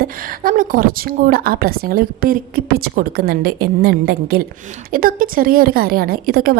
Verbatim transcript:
സമയത്ത് നമ്മൾ കുറച്ചും കൂടെ ആ പ്രശ്നങ്ങൾ പെരുക്കിപ്പിച്ച് കൊടുക്കുന്നുണ്ട് എന്നുണ്ടെങ്കിൽ ഇതൊക്കെ ചെറിയൊരു കാര്യമാണ്. ഇതൊക്കെ